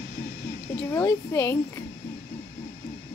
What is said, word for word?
Did you really think